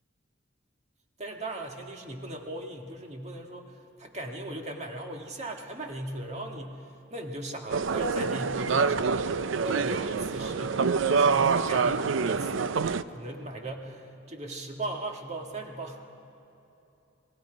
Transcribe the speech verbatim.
但是当然了，前提是你不能 all in，就是你不能说他敢跌我就敢买，然后我一下全买进去了，然后你那你就傻了，就是再跌。当然是他不是啊，是啊，就是他不是。能买个这个十磅、二十磅、三十磅。